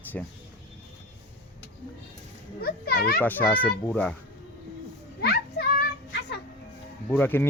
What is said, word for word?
ওই পাশে আছে বুড়া, বুড়াকে